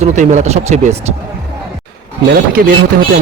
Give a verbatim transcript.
জন্য তো এই মেলাটা সবচেয়ে বেস্ট। মেলা থেকে বের হতে হতে